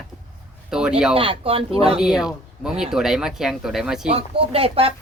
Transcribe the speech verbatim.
ตัวเดียวตัวเดียวบ่มีตัวใดมาแข่งตัวใดมาชิงออกปุ๊บได้ปั๊บ